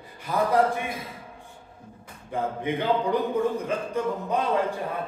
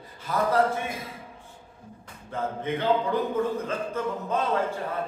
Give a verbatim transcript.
हाताची भेगा पडून पडून रक्त बंबाळ व्हायचे हात